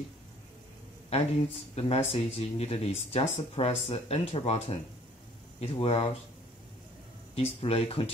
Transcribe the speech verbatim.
Ending the message in the list, just press the Enter button. It will display continue.